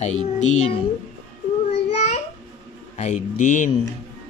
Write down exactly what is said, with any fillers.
Aidin. Aidin.